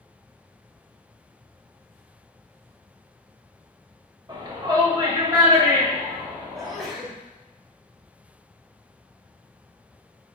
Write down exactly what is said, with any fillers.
Only humanity